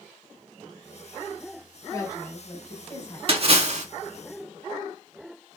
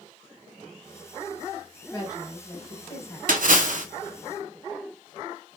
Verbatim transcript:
Reginald would keep his head.